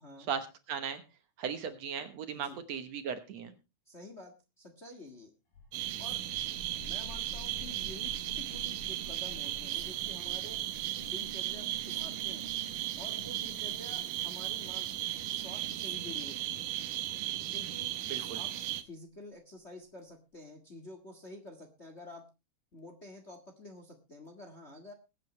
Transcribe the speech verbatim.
हाँ, स्वास्थ्य खाना है, हरी सब्जियाँ हैं, वो दिमाग को जी, तेज़ भी करती हैं। सही बात, सच्चाई है ये। और मैं मानता हूँ कि यही छोटी-छोटी जो कदम होते हैं, जो कि हमारे दिनचर्या को सुधारते हैं और वो दिनचर्या हमारी मानसिक स्वास्थ्य से ही जुड़ी होती है। क्योंकि बिल्कुल, आप फिज़िकल एक्सरसाइज़ कर सकते हैं, चीज़ों को सही कर सकते हैं। अगर आप मोटे हैं, तो आप पतले हो सकते हैं। मगर हाँ, अगर